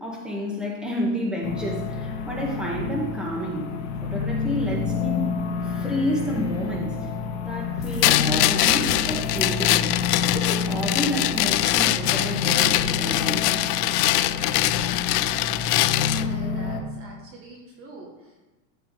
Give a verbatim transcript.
of things like empty benches, but I find them calming. Photography lets me freeze the moments that feel ordinary but beautiful. It's a hobby that makes me discover world. Well, that's actually true.